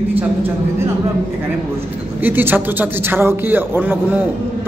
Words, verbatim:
কৃতি ছাত্রছাত্রীদের আমরা এখানে পুরস্কৃত করি। কৃতি ছাত্রছাত্রী ছাড়াও কি অন্য কোনো